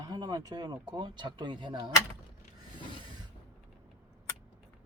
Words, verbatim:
하나만 조여놓고 작동이 되나.